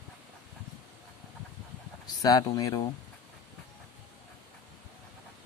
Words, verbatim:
Saddle needle.